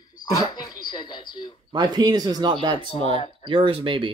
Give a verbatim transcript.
I think he said that too. My penis is not that small. Yours maybe.